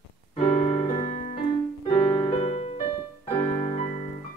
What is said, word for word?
(no speech)